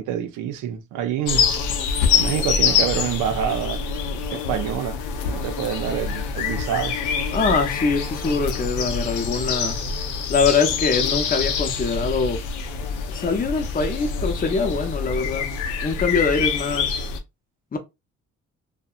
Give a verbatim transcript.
difícil. Allí en México tiene que haber una embajada española, te pueden dar el, el visado. Ah, sí, estoy seguro que debe haber alguna. La verdad es que nunca había considerado salir del país, pero sería bueno, la verdad. Un cambio de aires más